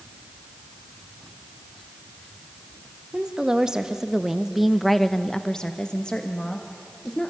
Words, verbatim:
Since the lower surface of the wings being brighter than the upper surface in certain laws is not